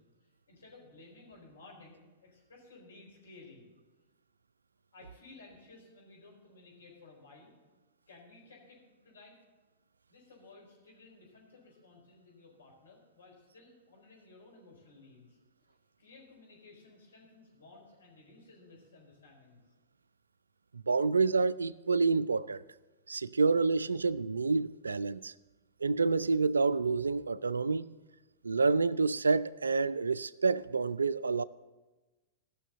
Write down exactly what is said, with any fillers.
Instead of blaming or demanding, express your needs clearly. I feel anxious when we don't communicate for a while. Can we check it tonight? This avoids triggering defensive responses in your partner while still honoring your own emotional needs. Clear communication strengthens bonds and reduces misunderstandings. Boundaries are equally important. Secure relationships need balance, intimacy without losing autonomy. Learning to set and respect boundaries allows